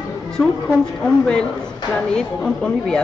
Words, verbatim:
Zukunft, Umwelt, Planet und Universum.